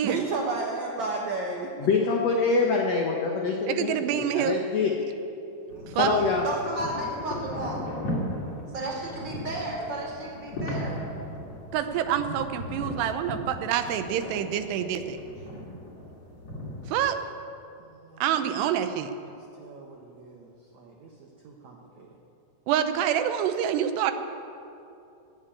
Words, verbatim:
Beach on my day. Beach on put everybody name on there. They could get a beam in here. Fuck y'all. Don't come out and make a public one. So that shit can be there. So that shit can be there. Cause Tip, I'm so confused. Like, when the fuck did I say this day, this day, this day? Fuck. I don't be on that shit. Well, Jakai, they the one who said you start.